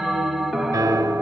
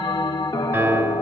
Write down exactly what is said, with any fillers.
(no speech)